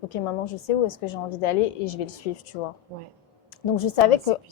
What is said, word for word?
ok, maintenant je sais où est-ce que j'ai envie d'aller et je vais le suivre, tu vois. Ouais. Donc je savais ouais, que